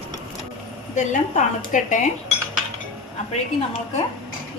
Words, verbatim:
ഇതെല്ലാം തണുക്കട്ടെ. അപ്പോഴേക്കും നമുക്ക്